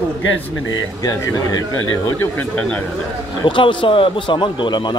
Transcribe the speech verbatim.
وجاز من ايه؟ جاز من ايه؟ قال لي هدي وكنت انا وقاوس بوصه منضو لما